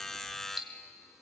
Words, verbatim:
(no speech)